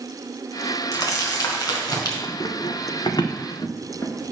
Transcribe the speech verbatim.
(no speech)